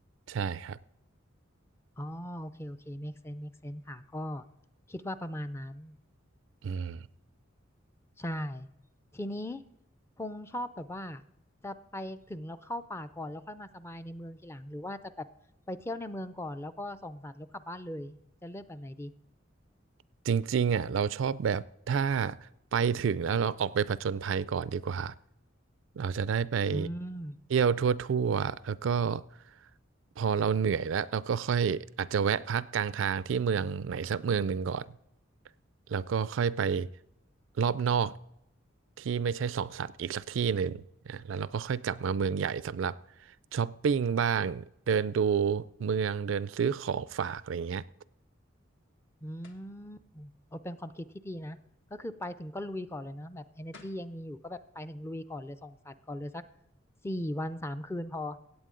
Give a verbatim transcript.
ใช่ครับอ๋อโอเคโอเค make sense make sense ค่ะก็คิดว่าประมาณนั้นอืมใช่ทีนี้พงษ์ชอบแบบว่าจะไปถึงแล้วเข้าป่าก่อนแล้วค่อยมาสบายในเมืองทีหลังหรือว่าจะแบบไปเที่ยวในเมืองก่อนแล้วก็ส่องสัตว์แล้วกลับบ้านเลยจะเลือกแบบไหนดีจริงๆอ่ะเราชอบแบบถ้าไปถึงแล้วเราออกไปผจญภัยก่อนดีกว่าเราจะได้ไปอืมเที่ยวทั่วๆแล้วก็พอเราเหนื่อยแล้วเราก็ค่อยอาจจะแวะพักกลางทางที่เมืองไหนสักเมืองหนึ่งก่อนแล้วก็ค่อยไปรอบนอกที่ไม่ใช่สองสัตว์อีกสักที่หนึ่งนะแล้วเราก็ค่อยกลับมาเมืองใหญ่สำหรับช้อปปิ้งบ้างเดินดูเมืองเดินซื้อของฝากอะไรเงี้ยอืมโอ้เป็นความคิดที่ดีนะก็คือไปถึงก็ลุยก่อนเลยเนอะแบบ energy ยังมีอยู่ก็แบบไปถึงลุยก่อนเลยส่องสัตว์ก่อนเลยสักสี่วันสามคืนพอ